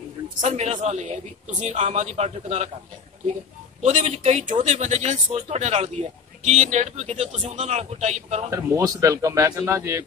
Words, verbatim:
Sir मेरा सवाल यह है भी तुसीं आम आदमी पार्टी किनारा कर लिया, ठीक है, ਉਹਦੇ ਵਿੱਚ ਕਈ ਚੌਧੇ ਬੰਦੇ ਜਿਹਨਾਂ ਦੀ ਸੋਚ ਤੁਹਾਡੇ ਨਾਲ ਦੀ ਹੈ, ਕੀ ਨੇੜ ਭਵਿੱਖ ਦੇ ਤੁਸੀਂ ਉਹਨਾਂ ਨਾਲ ਕੋਈ ਟਾਈਪ ਕਰੋ? Sir most welcome. ਮੈਂ ਕਹਿੰਦਾ ਜੇ